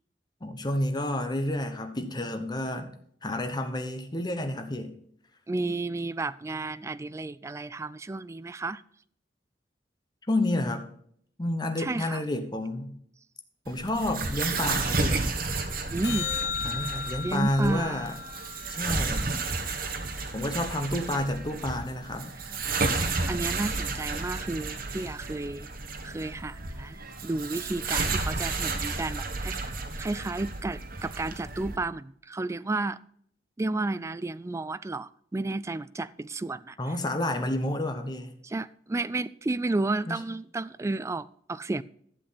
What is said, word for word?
อ๋อช่วงนี้ก็เรื่อยๆครับปิดเทอมก็หาอะไรทำไปเรื่อยๆเนะครับพี่มีมีแบบงานอดิเรกอะไรทำช่วงนี้ไหมคะช่วงนี้นะครับอืมอันเดงานอใช่ค่ะดิเรกผมผมชอบเลี้ยงปลาครับพี่อืมอ่าเลี้ยงปลาเลี้ยงปลาหรือว่าใช่ผมก็ชอบทำตู้ปลาจัดตู้ปลาเนี่ยนะครับอันเนี้ยน่าสนใจมากคือพี่อะเคยเคยหาดูวิธีการที่เขาจะเหมือนมีการแบบคล้ายๆกับกับการจัดตู้ปลาเหมือนเขาเรียกว่าเรียกว่าอะไรนะเลี้ยงมอสเหรอไม่แน่ใจเหมือนจัดเป็นส่วนอะ อ๋อสาหร่ายมาริโมะด้วยเปล่าครับพี่ใช่ไม่ไม่พี่ไม่รู้ว่าต้องไม่ใช่ต้องเออออกออกเสียง